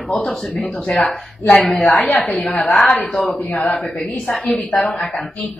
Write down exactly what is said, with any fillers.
Otros eventos era la medalla que le iban a dar y todo lo que le iban a dar a Pepe Guisa. Invitaron a Cantinflas.